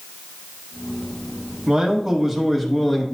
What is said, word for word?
My uncle was always willing